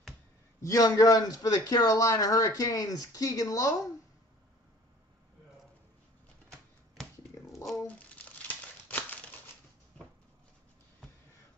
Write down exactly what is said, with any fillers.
Young Guns for the Carolina Hurricanes, Keegan Lowe. Keegan Lowe.